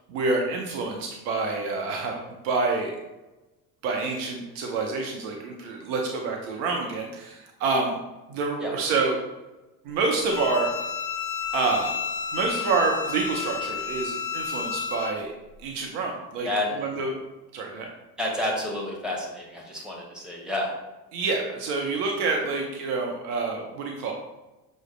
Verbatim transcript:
we are influenced by uh, by by ancient civilizations. Like, let's go back to Rome again. Um, the Yep. so most of our uh, most of our legal structure is influenced by ancient Rome. Like when That the sorry, go ahead. that's absolutely fascinating. I just wanted to say, yeah. Yeah. So you look at like you know uh, what do you call it?